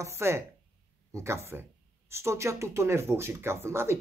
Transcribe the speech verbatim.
caffè, un caffè. Sto già tutto nervoso il caffè, ma avete